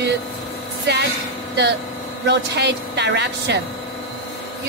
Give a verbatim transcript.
to set the rotate direction.